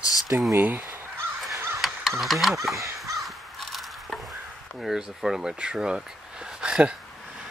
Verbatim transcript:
sting me, and I'll be happy. There's the front of my truck.